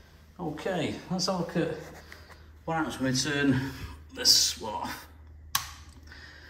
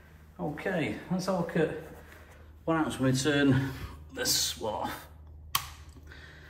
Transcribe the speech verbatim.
Okay, let's have a look at what happens when we turn this swap off.